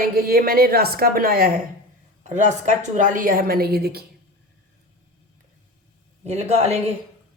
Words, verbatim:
ये मैंने रस का बनाया है, रस का चूरा लिया है मैंने, ये देखिए, ये लगा लेंगे।